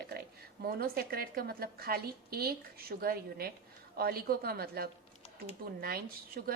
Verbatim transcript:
Monosaccharide. Monosaccharide का मतलब खाली एक शुगर यूनिट, ऑलिगो का मतलब टू टू नाइन शुगर